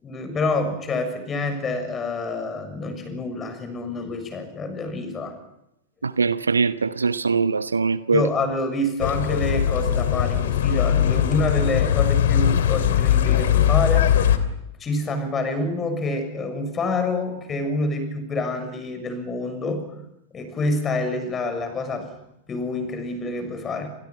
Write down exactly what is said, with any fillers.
N però, cioè effettivamente, ehm, non c'è nulla se non qui c'è, è un'isola. Ok, non fa niente, anche se non c'è nulla, siamo nel Io avevo visto anche le cose da fare in quest'isola, una delle cose più incredibili che puoi fare, ci sta mi pare uno che, eh, un faro che è uno dei più grandi del mondo e questa è le- la la cosa più incredibile che puoi fare.